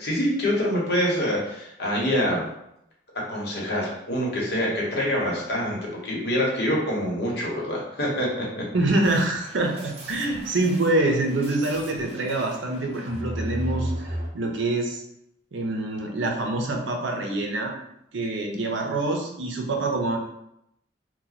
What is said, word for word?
Sí, sí, ¿qué otro me puedes, eh, ahí, a aconsejar? Uno que sea que traiga bastante, porque vieras que yo como mucho, ¿verdad? Sí, pues, entonces algo que te traiga bastante, por ejemplo, tenemos lo que es em, la famosa papa rellena, que lleva arroz y su papa como